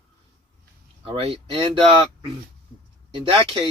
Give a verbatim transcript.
All right, and uh, in that case,